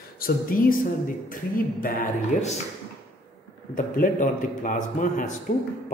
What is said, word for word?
So these are the three barriers the blood or the plasma has to